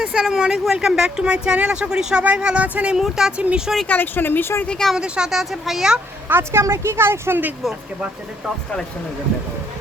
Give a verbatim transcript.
আসসালামু আলাইকুম, welcome back to my channel. আশা করি সবাই ভালো আছেন। এই মুহূর্তে আছে মিশরি কালেকশনে। মিশরি থেকে আমাদের সাথে আছে ভাইয়া। আজকে আমরা কি কালেকশন দেখব? আজকে বাচ্চাদের টপস কালেকশনের জন্য দেখাবো।